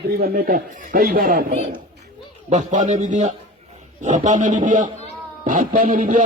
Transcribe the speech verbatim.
बनने का कई बार आता है। बसपा ने भी दिया, सपा ने भी दिया, भाजपा ने भी दिया।